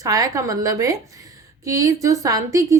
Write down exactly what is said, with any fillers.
छाया का मतलब है कि जो शांति की